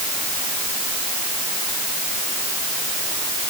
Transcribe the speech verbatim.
(no speech)